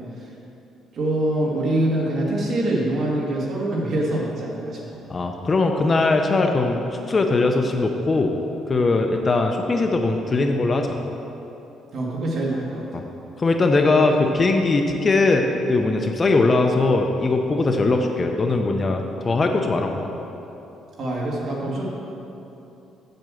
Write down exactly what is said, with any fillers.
좀 우리는 그냥 택시를 이용하는 게 서로를 위해서 맞지 않을까 싶어. 아, 그러면 그날 차 그럼 숙소에 들려서 집 놓고 그 일단 쇼핑센터 뭐 들리는 걸로 하자. 어, 그게 제일 나을 것 같아. 아, 그럼 일단 내가 그 비행기 티켓 그 뭐냐 지금 싸게 올라와서 이거 보고 다시 연락 줄게. 너는 뭐냐 더 할 것 좀 알아봐. 아, 알겠어. 나 그럼 좀